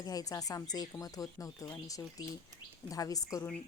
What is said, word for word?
घ्यायचा असं आमचं एकमत होत नव्हतं आणि शेवटी दहावीस करून